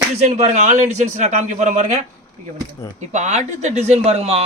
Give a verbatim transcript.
Design பாருங்கள், online designs நான் காமிக்க போகிறேன் பாருங்கள். இப்போ அடுத்த டிசைன் பாருங்கம்மா,